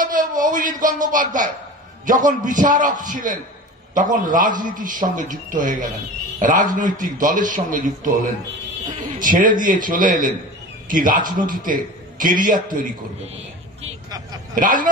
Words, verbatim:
অভিজিৎ গঙ্গোপাধ্যায় যখন বিচারক ছিলেন তখন রাজনীতির সঙ্গে যুক্ত হয়ে গেলেন, রাজনৈতিক দলের সঙ্গে যুক্ত হলেন, ছেড়ে দিয়ে চলে এলেন কি রাজনীতিতে কেরিয়ার তৈরি করবে বলে। রাজনীতি